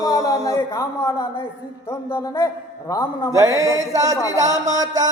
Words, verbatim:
कामवाला नाही, कामवाला नाही, सिद्ध राम नाम जय साजी रामाचा